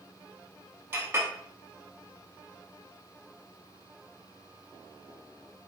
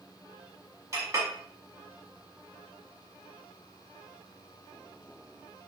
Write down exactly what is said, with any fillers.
(no speech)